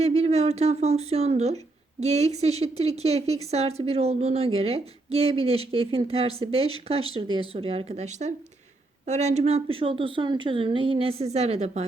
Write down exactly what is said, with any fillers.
bir ve örten fonksiyondur. Gx eşittir iki fx artı bir olduğuna göre g bileşki f'in tersi beş kaçtır diye soruyor arkadaşlar. Öğrencimin atmış olduğu sorunun çözümünü yine sizlerle de paylaşacağım.